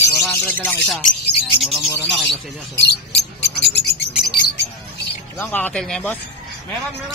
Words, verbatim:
four hundred na lang isa. Yan, mura-mura na kay Boss Elias. Oh. four hundred. Ilang kakatail ngayon, boss? Meron, meron.